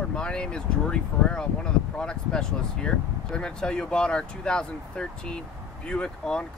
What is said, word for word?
My name is Jordy Ferrer. I'm one of the product specialists here. So I'm going to tell you about our two thousand thirteen Buick Enclave.